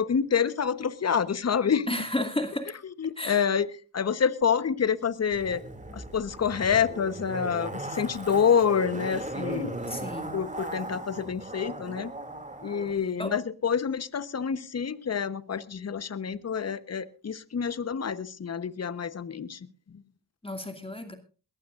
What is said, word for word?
corpo inteiro estava atrofiado, sabe? É, aí, aí você foca em querer fazer as poses corretas, é, você sente dor, né, assim, Sim. por, por tentar fazer bem feito, né? E, mas depois a meditação em si, que é uma parte de relaxamento, é, é isso que me ajuda mais, assim, a aliviar mais a mente. Nossa, que legal.